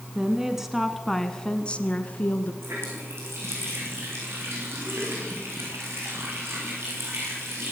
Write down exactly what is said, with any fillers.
Then they had stopped by a fence near a field of